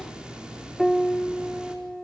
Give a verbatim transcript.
(no speech)